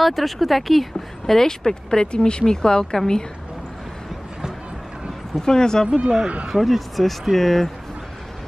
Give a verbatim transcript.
Ale trošku taký rešpekt pred tými šmíklavkami. Úplne zabudla chodiť cez tie